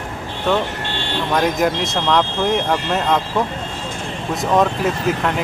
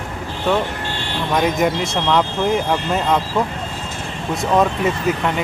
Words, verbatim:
तो हमारी जर्नी समाप्त हुई। अब मैं आपको कुछ और क्लिप्स दिखाने